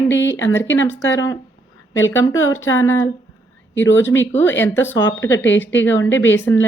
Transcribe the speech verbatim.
అండి అందరికీ నమస్కారం. Welcome to our channel. ఈరోజు మీకు ఎంత సాఫ్ట్గా టేస్టీగా ఉండే బేసన్